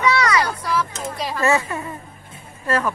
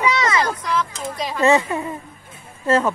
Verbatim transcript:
我想说补给他们。对，好。